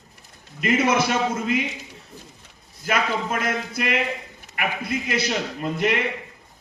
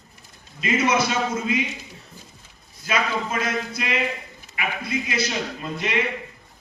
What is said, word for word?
दीड वर्षापूर्वी ज्या कंपन्यांचे ऍप्लिकेशन म्हणजे